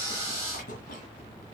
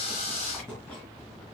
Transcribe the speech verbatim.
(no speech)